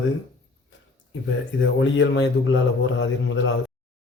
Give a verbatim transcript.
இப்போ இதை ஒளியியல் மையத்துக்குள்ளால் போகிற கதிர் முதலாவது